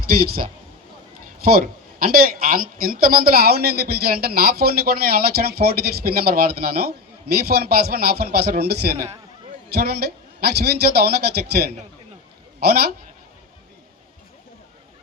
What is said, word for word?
digits. four. అంటే ఇంతమందిలో ఆవిడని ఎందుకు పిలిచారంటే నా ఫోన్ని కూడా నేను అన్లాక్ చేయడం ఫోర్ డిజిట్స్ పిన్ నెంబర్ వాడుతున్నాను. మీ ఫోన్ పాస్వర్డ్ నా ఫోన్ పాస్వర్డ్ రెండు సేమే. చూడండి, నాకు చూపించేది అవునా చెక్ చేయండి. అవునా?